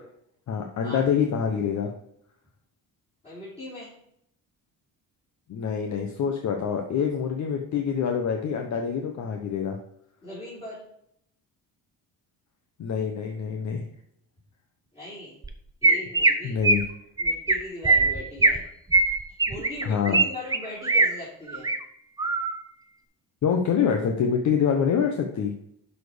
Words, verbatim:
हाँ, अंडा हाँ। देगी कहाँ गिरेगा? भाई मिट्टी में। नहीं नहीं, सोच के बताओ, एक मुर्गी मिट्टी की दीवार पे बैठी अंडा देगी तो कहाँ गिरेगा? जमीन पर। नहीं नहीं नहीं नहीं। नहीं, एक मुर्गी नहीं। मिट्टी की दीवार पे बैठी है। मुर्गी मिट्टी की हाँ। दीवार पे बैठी कैसे सकती है? क्यों क्यों नहीं बैठ सकती? मिट्टी की दीवार पर नहीं बैठ सकती?